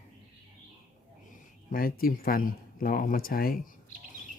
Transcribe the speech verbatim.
ไม้จิ้มฟันเราเอามาใช้